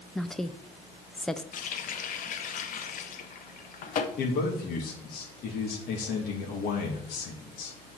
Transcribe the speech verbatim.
Nutty, said... In both uses, it is a sending away of sins,